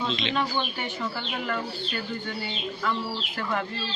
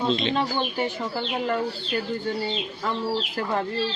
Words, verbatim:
ঘটনা বলতে সকালবেলা উঠছে দুজনে, আম্মু উঠছে, ভাবি